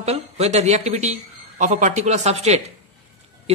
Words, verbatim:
Where the reactivity of a particular substrate